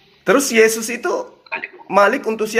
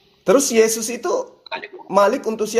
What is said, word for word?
Terus Yesus itu Malik untuk siapa?